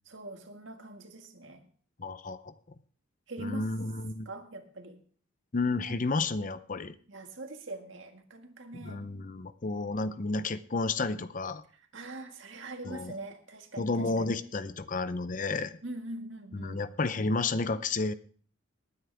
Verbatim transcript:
そう、そんな感じですね。はあはあはあ。減りますうーん。かやっぱり。うん、減りましたね、やっぱり。いや、そうですよね。なかなかうね。ん、まあ、こう、なんかみんな結婚したりとか、ああ、それはありますこうね。確か子に確かに。供できたりとかあるので、うんうんうんうん。うん、やっぱり減りましたね、学生。